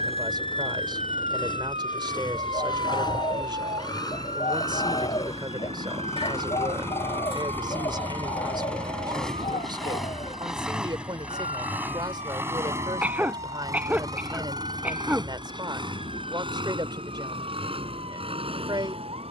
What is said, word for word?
him by surprise, and had mounted the stairs in such utter confusion. When once seated, he recovered himself, as it were, ere disease and any possible opportunity to escape. On seeing the appointed signal, Groslow, who had at first kept behind one of the cannon empty in that spot, walked straight up to the gentleman. "Pray,